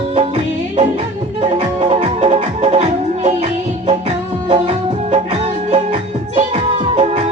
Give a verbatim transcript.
(no speech)